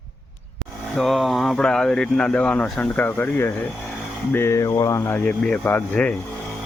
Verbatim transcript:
તો આપણે આવી રીતના દવાનો છંટકાવ કરીએ છીએ. બે ઓળાના જે બે ભાગ છે